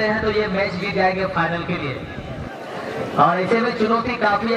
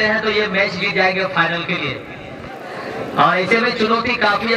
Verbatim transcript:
तो ये मैच जीत जाएंगे फाइनल के लिए। और ऐसे में चुनौती काफी